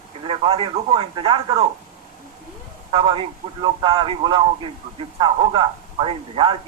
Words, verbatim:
इसलिए थोड़ा दिन रुको, इंतजार करो। सब अभी कुछ लोग था अभी बोला हूँ कि दीक्षा होगा और इंतजार